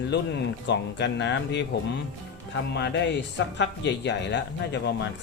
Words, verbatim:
รุ่นกล่องกันน้ำที่ผมทำมาได้สักพักใหญ่ๆแล้วน่าจะประมาณ